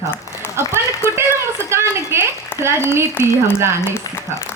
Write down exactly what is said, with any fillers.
अपन कुटिल मुस्कान के राजनीति हमरा नहीं सिखाओ।